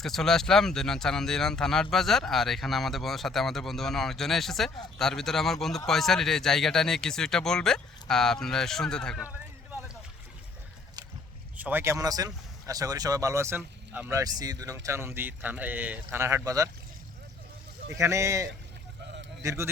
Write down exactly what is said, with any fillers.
চলে আসলাম দুই নং চানন্দিনান থানাট বাজার। আর এখানে আমাদের সাথে আমাদের বন্ধু বান্ধব অনেকজনে এসেছে, তার ভিতরে আমার বন্ধু পয়সাল এই জায়গাটা নিয়ে কিছু একটা বলবে, আপনারা শুনতে থাকুন। সবাই কেমন আছেন? আশা করি সবাই ভালো আছেন। আমরা আসছি দুই নং চানন্দি থানা থানাহাট বাজার। এখানে দীর্ঘদিন